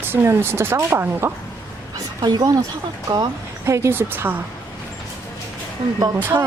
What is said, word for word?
치면 진짜 싼 거 아닌가? 아, 이거 하나 사갈까? 백이십사. 음, 이거 사.